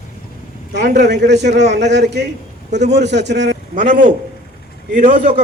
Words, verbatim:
తాండ్ర వెంకటేశ్వరరావు అన్నగారికి, పొదుమూరు సత్యనారాయణ. మనము ఈరోజు ఒక